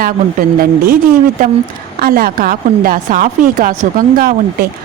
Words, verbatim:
లాగుంటుందండి జీవితం. అలా కాకుండా సాఫీగా సుఖంగా ఉంటే